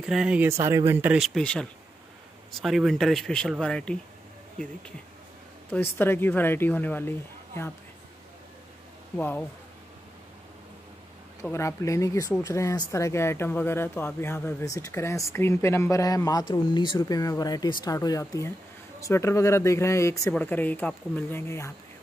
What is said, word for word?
देख रहे हैं ये सारे विंटर स्पेशल, सारी विंटर स्पेशल वैरायटी, ये देखिए। तो इस तरह की वैरायटी होने वाली है यहाँ पे। वाओ, तो अगर आप लेने की सोच रहे हैं इस तरह के आइटम वगैरह तो आप यहाँ पे विज़िट करें। स्क्रीन पे नंबर है, मात्र उन्नीस रुपये में वैरायटी स्टार्ट हो जाती है। स्वेटर वगैरह देख रहे हैं एक से बढ़कर एक आपको मिल जाएंगे यहाँ पे।